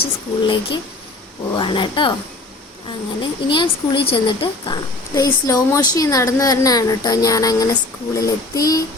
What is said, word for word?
സ്കൂളിലേക്ക് പോവാണ് കേട്ടോ. അങ്ങനെ ഇനി ഞാൻ സ്കൂളിൽ ചെന്നിട്ട് കാണാം. ഈ സ്ലോ മോഷൻ നടന്നു വരണതാണ് കേട്ടോ. ഞാൻ അങ്ങനെ സ്കൂളിലെത്തി.